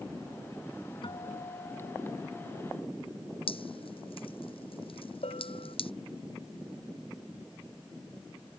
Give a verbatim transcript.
(no speech)